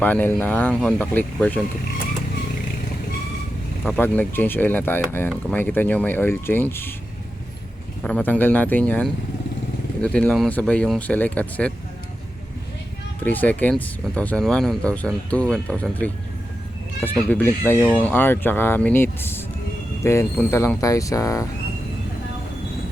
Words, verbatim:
panel ng Honda Click version two. Kapag nag-change oil na tayo, ayan, kung makikita nyo may oil change. Para matanggal natin yan, pindutin lang ng sabay yung select at set. Three seconds, one thousand one, one thousand two, one thousand three. Tapos magbiblink na yung hour tsaka minutes. Then punta lang tayo sa